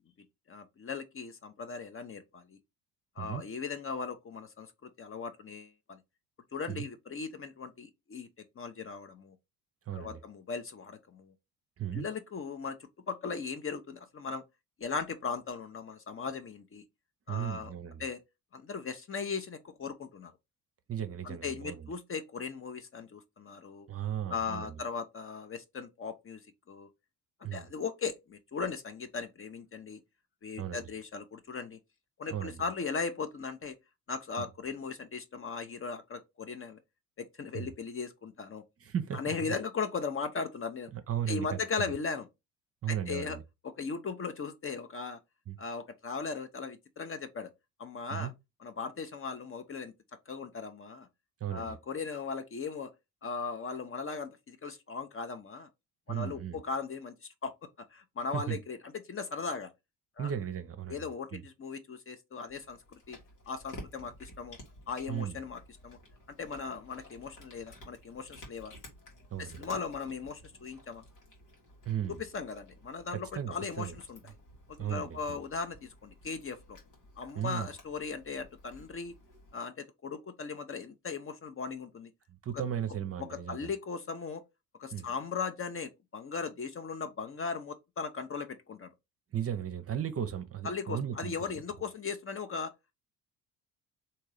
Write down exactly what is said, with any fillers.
Bid ఆహ్, పిల్లలకి సంప్రదాయాలు ఎలా నేర్పాలి? హుహు. ఆహ్, ఏ విధంగా వాళ్ళకు మన సంస్కృతి అలవాట్లు నేర్పాలి? ఇప్పుడు చూడండి హుహు. విపరీతమైనటువంటి ఈ టెక్నాలజీ రావడము, తర్వాత అవునండి. మొబైల్స్ వాడకము, హ్మ్. పిల్లలకు మన చుట్టుపక్కల ఏం జరుగుతుంది? అసలు మనం ఎలాంటి ప్రాంతంలో ఉన్నాం? మన సమాజం ఏంటి? హ్మ్. ఆహ్, అవునండి. అంటే అందరూ వెస్టర్నైజేషన్ ఎక్కువ కోరుకుంటున్నారు. నిజంగా. నిజంగా అంటే అండి. మీరు అవునండి. చూస్తే కొరియన్ మూవీస్ గాని చూస్తున్నారు. ఆ! ఆహ్, అవునండి. తర్వాత వెస్టర్న్ పాప్ మ్యూజిక్కు. అంటే హ్మ్. అది ఓకే. మీరు చూడండి సంగీతాన్ని ప్రేమించండి. వివిధ అవునండి. దేశాలు కూడా చూడండి. కొన్ని కొన్ని అవునండి. సార్లు ఎలా అయిపోతుందంటే నాకు స హ్మ్. కొరియన్ మూవీస్ అంటే ఇష్టం. ఆ హీరో అక్కడ కొరియన్ వ్యక్తిని వెళ్లి హ్మ్. పెళ్లి చేసుకుంటాను. అనే విధంగా కూడా కొందరు మాట్లాడుతున్నారు. నేను ఈ అవునండి. మధ్య కాలం ఖచ్చితంగా. వెళ్ళాను. అయితే అవునండి. అవునండి. ఒక యూట్యూబ్‌లో చూస్తే ఒక హ్మ్. ఆహ్, ఒక ట్రావెలర్ చాలా విచిత్రంగా చెప్పాడు. "అమ్మా హుహు. మన భారతదేశం వాళ్ళు మగపిల్లలు ఎంత చక్కగా ఉంటారమ్మా. ఆహ్, అవునండి. కొరియన్ వాళ్ళకి ఏమో ఆహ్, వాళ్ళు మనలాగా అంత ఫిజికల్ స్ట్రాంగ్ కాదమ్మా. మన హ్మ్. వాళ్ళు ఉప్పు, హ్మ్. కారం తిని మంచి స్ట్రాంగ్ మన వాళ్ళే గ్రేట్." అంటే చిన్న సరదాగా. ఆ! నిజంగా. నిజంగా. ఏదో అవునండి. హ్మ్. ఓటీటీస్ మూవీ చూసేస్తూ అదే సంస్కృతి, ఆ సంస్కృతే మాకిష్టము, ఆ హ్మ్. ఎమోషన్ మాకిష్టము. అంటే మన మనకి ఎమోషన్ లేదా? మనకి ఎమోషన్స్ లేవా? అంటే అవునండి. సినిమాలో మనం ఎమోషన్స్ చూయించామా? హ్మ్. చూపిస్తాం గదండీ. మన దాంట్లో కూడా ఖచ్చితంగా. చాలా ఖచ్చితంగా. ఎమోషన్స్ ఉంటాయి. ఒక ఒక అవునండి. హ్మ్. ఉదాహరణ తీసుకోండి 'కేజీఎఫ్‌లో' అమ్మ హ్మ్. స్టోరీ అంటే అటు తండ్రి ఆహ్, అంటే అటు కొడుకు, తల్లి మధ్యల ఎంత ఎమోషనల్ బాండింగ్ ఉంటుంది. ఒక అద్భుతమైన ఒ సినిమా ఒక అండి నిజంగా. తల్లి కోసము ఒక హ్మ్. సామ్రాజ్యాన్నే బంగారు దేశంలో ఉన్న బంగారం మొత్తం తన కంట్రోల్‌లో పెట్టుకుంటాడు. నిజంగా. నిజంగా. తల్లి కోసం అది తల్లి కోసం. ఓన్లీ అది తల్లి ఎవరు కోసం. ఎందుకోసం చేస్తున్నాడని ఒక